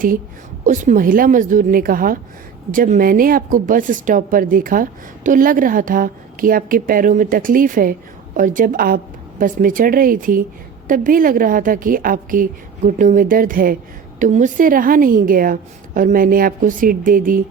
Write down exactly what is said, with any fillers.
थी। उस महिला मजदूर ने कहा, जब मैंने आपको बस स्टॉप पर देखा तो लग रहा था कि आपके पैरों में तकलीफ है, और जब आप बस में चढ़ रही थी तब भी लग रहा था कि आपके घुटनों में दर्द है। तो मुझसे रहा नहीं गया और मैंने आपको सीट दे दी।